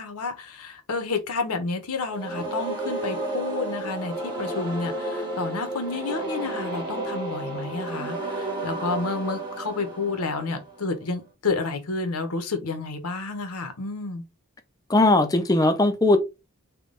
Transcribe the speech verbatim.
ว่าเออเหตุการณ์แบบเนี้ยที่เรานะคะต้องขึ้นไปพูดนะคะในที่ประชุมเนี่ยต่อหน้าคนเยอะๆเนี่ยนะคะเราต้องทำบ่อยไหมอะคะแล้วก็เมื่อเมื่อเข้าไปพูดแล้วเนี่ยเกิดยังเกิดอะไรขึ้นแล้วรู้สึกยังไงบ้างอะค่ะอืมก็จริงๆแล้วต้องพูด